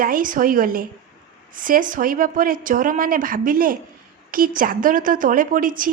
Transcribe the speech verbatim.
ଯାଇ ଶୋଇଗଲେ। ସେ ଶୋଇବା ପରେ ଚୋରମାନେ ଭାବିଲେ, କି ଚାଦର ତ ତଳେ ପଡ଼ିଛି,